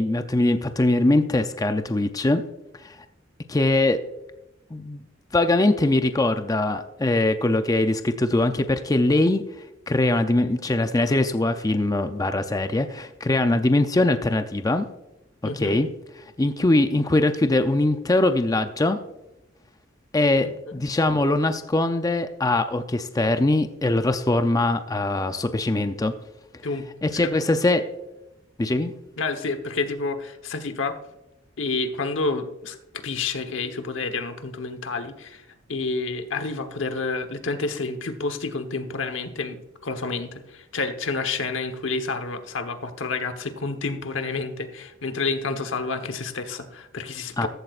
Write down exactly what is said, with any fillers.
Mi ha fatto venire fatto venire in mente Scarlet Witch, che vagamente mi ricorda eh, quello che hai descritto tu, anche perché lei crea una dimensione, cioè nella nella serie sua, film barra serie, crea una dimensione alternativa, Mhm. ok? In cui, in cui racchiude un intero villaggio e, diciamo, lo nasconde a occhi esterni e lo trasforma a suo piacimento. Tu, E c'è cap- questa serie... Dicevi? Ah, sì, perché tipo sta tipa e quando s- capisce che i suoi poteri erano appunto mentali e arriva a poter letteralmente essere in più posti contemporaneamente con la sua mente. Cioè c'è una scena in cui lei salva, salva quattro ragazze contemporaneamente, mentre lei intanto salva anche se stessa, perché si, sp- Ah.